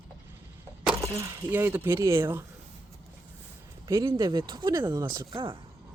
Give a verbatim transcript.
아, 이 아이도 벨이에요. 벨인데 왜 투분에다 넣어놨을까?